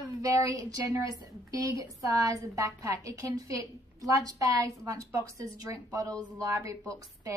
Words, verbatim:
Very generous, big size backpack. It can fit lunch bags, lunch boxes, drink bottles, library books, spare